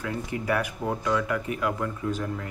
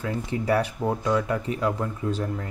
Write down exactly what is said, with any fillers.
front की dashboard Toyota की urban cruiser में